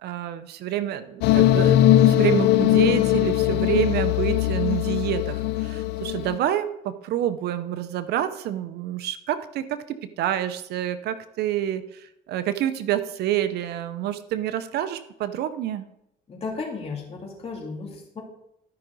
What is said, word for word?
а, всё время, ну, как бы, всё время худеть или всё время быть на диетах. Слушай, давай попробуем разобраться, м, ш как ты как ты питаешься, как ты, э, какие у тебя цели. Может, ты мне расскажешь поподробнее? Да, конечно, расскажу. Ну, сма